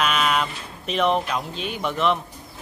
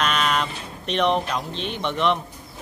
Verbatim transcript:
là Tilo cộng với bờ gom.